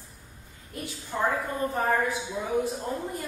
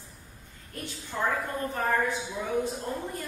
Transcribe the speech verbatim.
Each particle of virus grows only